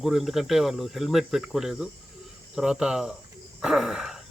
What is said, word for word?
ముగ్గురు ఎందుకంటే వాళ్ళు హెల్మెట్ పెట్టుకోలేదు, తర్వాత